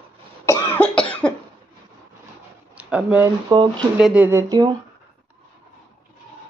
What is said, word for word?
अब मैं इनको खीले दे देती हूँ।